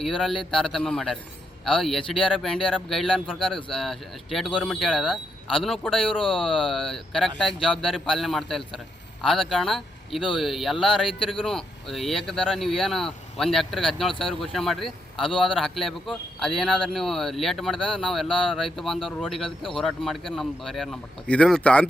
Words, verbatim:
ಇದರಲ್ಲಿ ತಾರತಮ್ಯ ಮಾಡ್ಯಾರ. H D R F N D R F guideline ಪ್ರಕಾರ ಸ್ಟೇಟ್ ಗೌರ್ಮೆಂಟ್ ಹೇಳ್ಯದ, ಅದನ್ನು ಕೂಡ ಇವರು ಕರೆಕ್ಟಾಗಿ ಜವಾಬ್ದಾರಿ ಪಾಲನೆ ಮಾಡ್ತಾ ಇಲ್ಲ ಸರ್. ಆದ ಕಾರಣ ಇದು ಎಲ್ಲ ರೈತರಿಗೂ ಏಕದರ ನೀವು ಏನು ಒಂದು ಹೆಕ್ಟ್ರಿಗೆ ಹದಿನೇಳು ಸಾವಿರ ಘೋಷಣೆ ಮಾಡಿರಿ, ಅದು ಆದ್ರೆ ಹಾಕಲೇಬೇಕು. ಅದೇನಾದ್ರೂ ನೀವು ಲೇಟ್ ಮಾಡಿದಾಗ ನಾವು ಎಲ್ಲ ರೈತ ಬಾಂಧವರು ರೋಡಿಗಳಕ್ಕೆ ಹೋರಾಟ ಮಾಡ್ಕೊಂಡು ನಮ್ಮ ಪರಿಹಾರ ನಮ್ಮ ಇದರಲ್ಲಿ ತಾಂತ್ರಿಕ